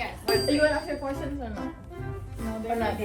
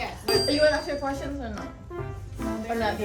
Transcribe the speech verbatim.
Iwan lang siya portion na. Wala.